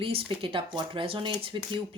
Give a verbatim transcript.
Please pick it up what resonates with you.